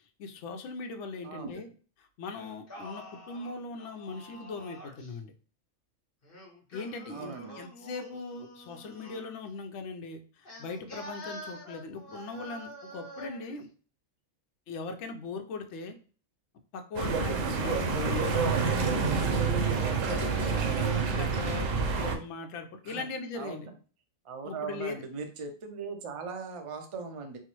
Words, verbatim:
ఈ social media వల్ల ఆ! ఏంటంటే, ఉంది. మనం ఉన్న కుటుంబంలో ఉన్న మనుషులకు దూరం అయిపోతున్నామండి. ఏంటంటే ఎన్ అవునండి. ఎంతసేపు సోషల్ మీడియాలోనే ఉంటున్నాం కానండి, బయట ప్రపంచాన్ని చూడట్లేదండి. ఇప్పుడున్నవాళ్ళం ఒకప్పుడండి ఎవరికైనా బోర్ కొడితే పక్కవాడిని మాట్లాడుకోవడం, మాట్లాడుకోవడం ఇలాంటియన్నీ జరిగాయండి. అవును. ఇప్పుడు లేదు. అవునవునండి. మీరు చెప్పింది చాలా వాస్తవం అండి.